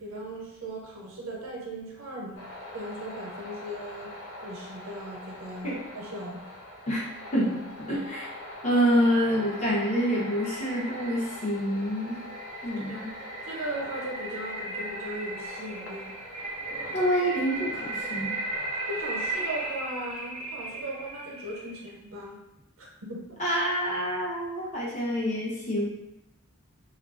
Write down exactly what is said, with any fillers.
比方说考试的代金券嘛，比方说百分之五十的这个报销。呃，感觉也不是不行。嗯，这个的话就比较感觉比较有吸引力。那万一零不考试呢？不考试的话，不考试的话那就折成钱吧。啊，好像也行。